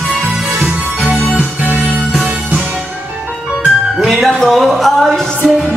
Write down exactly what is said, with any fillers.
港を愛して